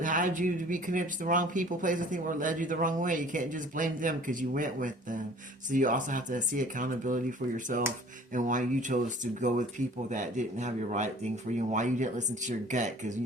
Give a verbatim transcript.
Had you to be connected to the wrong people, places, thing, or led you the wrong way. You can't just blame them because you went with them. So you also have to see accountability for yourself and why you chose to go with people that didn't have your right thing for you, and why you didn't listen to your gut, because you